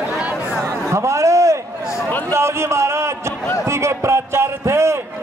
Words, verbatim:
हमारे बलदाऊ जी महाराज के प्राचार्य थे।